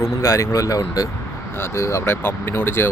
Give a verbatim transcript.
റൂമും കാര്യങ്ങളും എല്ലാം ഉണ്ട്. അത് അവിടെ പമ്പിനോട് ചേർന്ന്